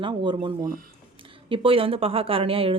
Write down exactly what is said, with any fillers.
ஒரு மூணு மூணு. இப்போ இதை வந்து பகா காரணியாக எழுது